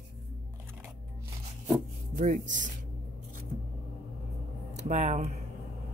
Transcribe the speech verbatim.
Roots. Wow.